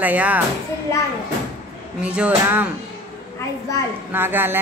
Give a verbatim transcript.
Mizoram, Nagaland.